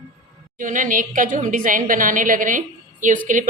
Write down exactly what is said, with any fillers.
जो ना नेक का जो हम डिज़ाइन बनाने लग रहे हैं ये उसके लिए